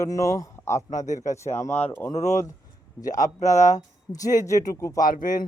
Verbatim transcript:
জন্য আপনাদের কাছে আমার অনুরোধ যে আপনারা যে যেটুকু পারবেন